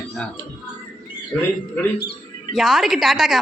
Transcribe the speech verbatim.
ready ready யாருக்கு டாடா